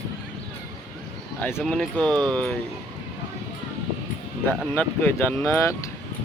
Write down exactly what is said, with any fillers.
আইসামনি কই জান্নাত কই জান্নাত